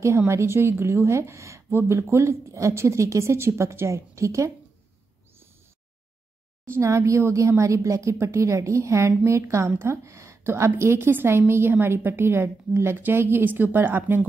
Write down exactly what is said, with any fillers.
कि हमारी जो ये ग्लू है वो बिल्कुल अच्छे तरीके से चिपक जाए। ठीक है जनाब, ये हो गई हमारी ब्लैकेट पट्टी रेडी। हैंडमेड काम था, तो अब एक ही सिलाई में ये हमारी पट्टी लग जाएगी। इसके ऊपर आपने